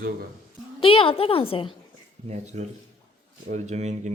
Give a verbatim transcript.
होगा। तो ये आता कहाँ से है? नेचुरल और जमीन की